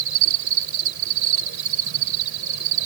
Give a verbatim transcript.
(no speech)